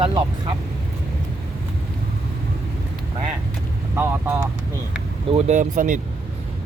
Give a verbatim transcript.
ดันหลบครับมาต่อต่อนี่ดูเดิมสนิท